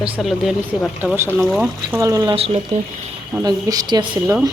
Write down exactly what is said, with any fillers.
চালু দিয়ে নিচ্ছি, ভাতটা বসানো। সকালবেলা আসলে অনেক বৃষ্টি আসছিল।